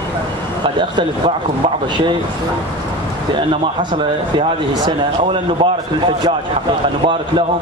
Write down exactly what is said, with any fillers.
قد أختلف معكم بعض الشيء لأن ما حصل في هذه السنة. أولا نبارك للحجاج، حقيقة نبارك لهم